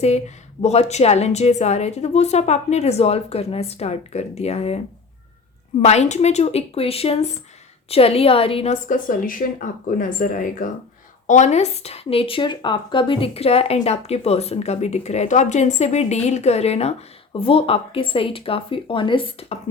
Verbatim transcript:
से बहुत चैलेंजेस आ रहे थे, तो वो सब आपने रिजॉल्व करना स्टार्ट कर दिया है। माइंड में जो इक्वेशंस चली आ रही ना, उसका सॉल्यूशन आपको नज़र आएगा। ऑनेस्ट नेचर आपका भी दिख रहा है एंड आपके पर्सन का भी दिख रहा है। तो आप जिनसे भी डील कर रहे हैं ना, वो आपके साइड काफ़ी ऑनेस्ट